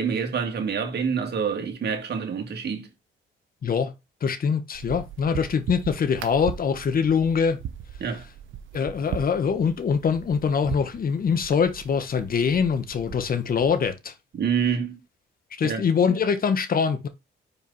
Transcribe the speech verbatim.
Jedes Mal, wenn ich am Meer bin, also ich merke schon den Unterschied. Ja, das stimmt. Ja, na, das stimmt nicht nur für die Haut, auch für die Lunge. Ja. Äh, äh, und, und, dann, und dann auch noch im, im Salzwasser gehen und so, das entladet. Mm. Ja. Ich wohne direkt am Strand.